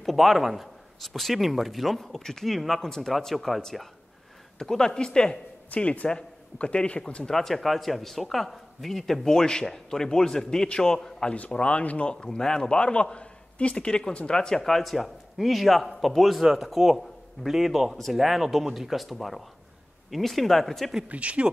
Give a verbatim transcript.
pobarvan s posebnim barvilom, občutljivim na koncentracijo kalcija. Tako da tiste celice, v katerih je koncentracija kalcija visoka, vidite boljše, torej bolj z rdečo ali z oranžno, rumeno barvo. Tiste, kjer je koncentracija kalcija nižja, pa bolj z tako bledo, zeleno, do modrikasto barvo. In mislim, da je precej prepričljivo